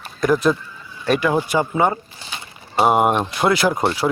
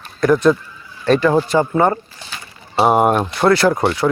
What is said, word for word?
এটা হচ্ছে এইটা হচ্ছে আপনার সরিষার খোল।